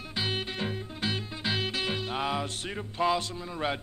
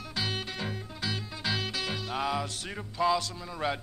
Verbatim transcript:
Now, see the possum and the rat